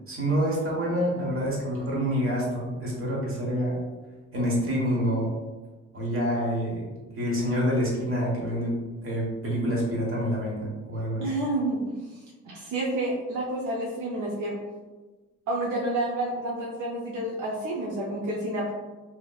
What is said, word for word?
Si no está buena, la verdad es que mejor ni gasto. Espero que salga en streaming o, o ya eh, que el señor de la esquina que vende eh, películas pirata me la venda o algo así. Sí, es que la cosa del streaming es que a uno ya no le dan gan- tantas ganas de ir al, al cine, o sea, como que el cine